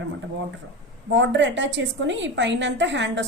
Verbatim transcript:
అనమాట. Border border attach చేసుకుని ఈ పైన అంతా హ్యాండ్